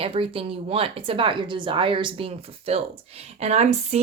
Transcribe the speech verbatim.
everything you want. It's about your desires being fulfilled. And I'm seeing